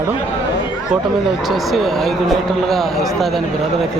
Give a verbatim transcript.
కోట మీద వచ్చేసి ఐదు లీటర్లుగా ఇస్తుందని బ్రదర్ అయితే